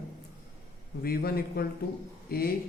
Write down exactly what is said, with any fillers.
V one equal to A